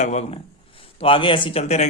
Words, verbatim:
लगभग में। तो आगे ऐसे चलते रहेंगे।